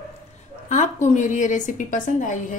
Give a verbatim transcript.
आपको मेरी ये रेसिपी पसंद आई है